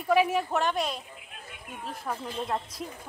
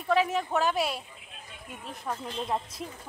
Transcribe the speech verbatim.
করে নিয়ে ঘোরাবে দিদির সব মিলে যাচ্ছি।